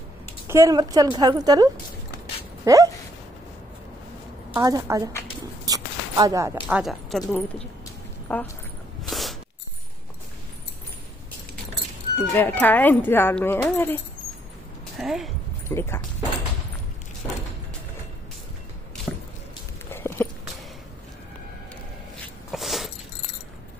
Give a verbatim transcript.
खेल मत, चल घर को चल। है आजा आजा आजा आजा आजा, चल दूंगी तुझे। आ बैठा है, इंतजार में है मेरे। है लिखा